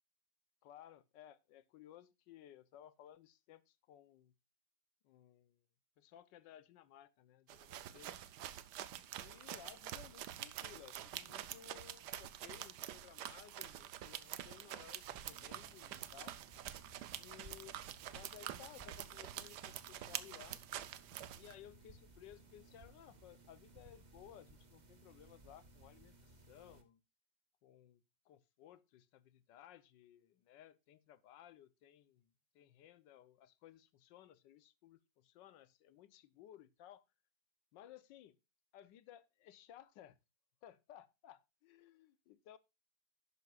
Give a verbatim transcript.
Claro, é, é curioso que eu estava falando esses tempos com um pessoal que é da Dinamarca, né? Dinamarquês. E lá a vida é muito tranquila, é tudo muito ok, programado, não tem horários diferentes e tal. E, mas aí tá, eu tava conversando com esse pessoal lá, e aí eu fiquei surpreso porque eles disseram, não, a vida é boa, a gente não tem problemas lá com alimentação, com conforto, estabilidade, né? Tem trabalho, tem, tem renda, as coisas funcionam, os serviços públicos funcionam, é é muito seguro e tal. Mas assim, a vida é chata. Então,